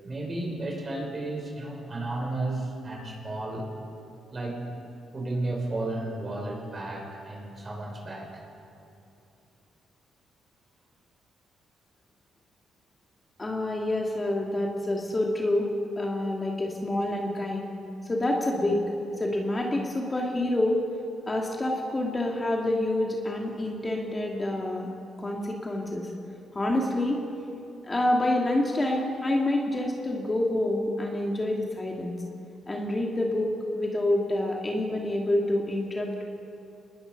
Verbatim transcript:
Maybe best help is, you know, anonymous and small, like putting a fallen wallet back in someone's bag. Uh, yes, uh, that's uh, so true. Uh, like a small and kind. So that's a big. So dramatic superhero uh, stuff could uh, have the huge unintended uh, consequences. Honestly, uh, by lunchtime, I might just go home and enjoy the silence and read the book without uh, anyone able to interrupt